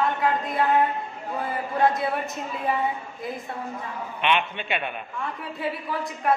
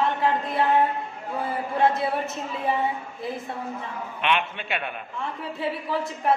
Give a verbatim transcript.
बाल काट दिया है, पूरा जेवर छीन लिया है, यही सब हम जानते हैं। आँख में क्या डाला? आँख में फेविकोल चिपका